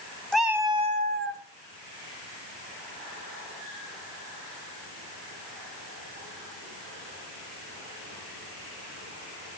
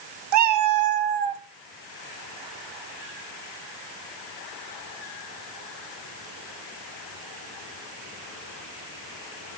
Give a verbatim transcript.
(no speech)